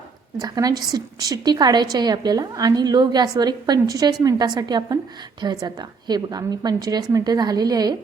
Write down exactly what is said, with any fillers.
झाकणाची सि शिट्टी काढायची आहे आपल्याला आणि लो गॅसवर एक पंचेचाळीस मिनटासाठी आपण ठेवायचं. आता हे बघा मी पंचेचाळीस मिनटं झालेली आहेत.